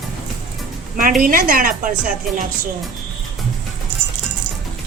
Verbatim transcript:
માંડવીના દાણા પણ સાથે નાખશું.